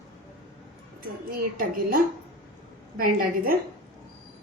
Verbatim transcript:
ನೀಟಾಗಿಲ್ಲ bind ಆಗಿದೆ.